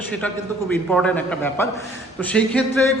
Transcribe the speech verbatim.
সেটা কিন্তু খুব ইম্পর্ট্যান্ট একটা ব্যাপার। তো সেই ক্ষেত্রে